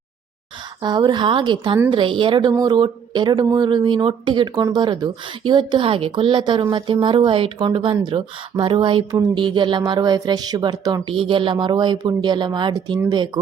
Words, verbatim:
ಅವರು ಹಾಗೆ ತಂದರೆ ಎರಡು ಮೂರು ಒಟ್ಟು ಎರಡು ಮೂರು ಮೀನು ಒಟ್ಟಿಗೆ ಇಟ್ಕೊಂಡು ಬರೋದು. ಇವತ್ತು ಹಾಗೆ ಕೊಲ್ಲತ್ತರು ಮತ್ತು ಮರುವಾಯಿ ಇಟ್ಕೊಂಡು ಬಂದರು. ಮರುವಾಯಿ ಪುಂಡಿ ಈಗೆಲ್ಲ ಮರುವಾಯಿ ಫ್ರೆಶ್ ಬರ್ತಾ ಉಂಟು, ಈಗೆಲ್ಲ ಮರುವಾಯಿ ಪುಂಡಿ ಎಲ್ಲ ಮಾಡಿ ತಿನ್ನಬೇಕು.